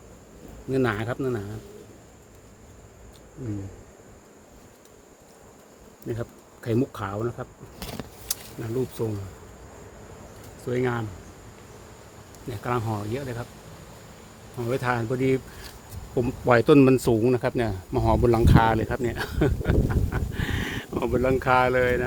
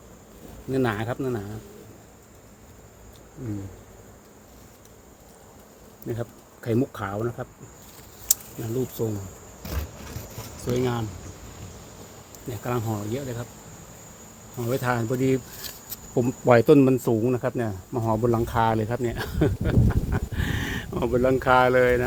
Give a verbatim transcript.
เนื้อหนาครับเนื้อหนาอืมนี่ครับไข่มุกขาวนะครับนะรูปทรงสวยงามเนี่ยกำลังห่อเยอะเลยครับห่อไว้ทานพอดีผมปล่อยต้นมันสูงนะครับเนี่ยมาห่อบนหลังคาเลยครับเนี่ยห่อบนหลังคาเลยนะ